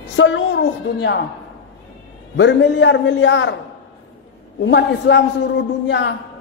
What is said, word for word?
seluruh dunia, bermiliar-miliar umat Islam seluruh dunia